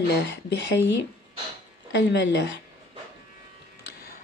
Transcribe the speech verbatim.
الملاح بحي الملاح.